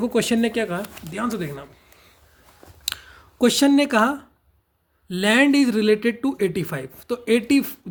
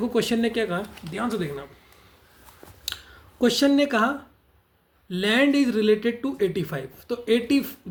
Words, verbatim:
वो क्वेश्चन ने क्या कहा, ध्यान से देखना। क्वेश्चन ने कहा land is related to eighty five, तो एटी